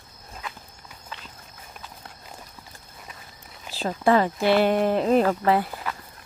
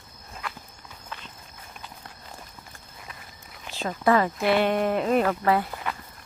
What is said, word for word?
sợ ta là chê uy ở đây